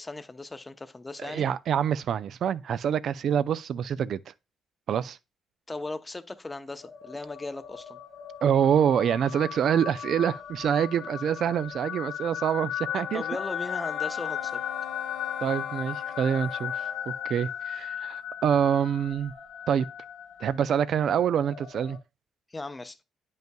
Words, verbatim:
ثانية في هندسة عشان انت في هندسة يعني. يا يا عم اسمعني اسمعني هسألك أسئلة بص بسيطة جدا. خلاص. طب ولو كسبتك في الهندسة اللي هي مجالك أصلا؟ اوه يعني هسألك سؤال أسئلة مش هاجب، أسئلة سهلة مش هاجب، أسئلة صعبة مش طب هاجب. يلا بينا هندسة وهكسبك. طيب ماشي خلينا نشوف. اوكي. أم... طيب تحب أسألك أنا الأول ولا أنت تسألني؟ يا عم اسأل.